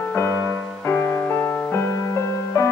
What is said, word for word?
(no speech)